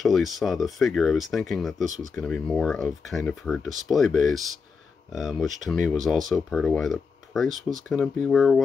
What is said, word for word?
initially saw the figure, I was thinking that this was going to be more of kind of her display base, um, which to me was also part of why the price was going to be where it was.